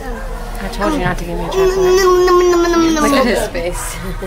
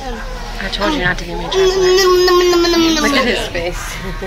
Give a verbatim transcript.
I told you not to give me chocolate. Look at his face.